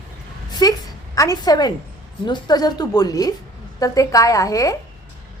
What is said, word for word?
six आणि सेवन नुसतं जर तू बोललीस तर ते काय आहे,